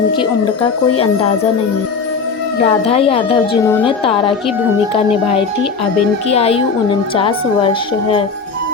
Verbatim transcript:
उनकी उम्र का कोई अंदाज़ा नहीं। राधा यादव जिन्होंने तारा की भूमिका निभाई थी, अब इनकी आयु उनचास वर्ष है।